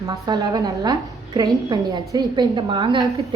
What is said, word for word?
மசாலாவை நல்லா கிரைண்ட் பண்ணியாச்சு. இப்போ இந்த மாங்காய்க்கு